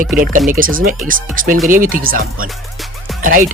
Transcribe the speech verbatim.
Create करने के sense में एक्सप्लेन करिए विथ एग्जाम्पल, राइट।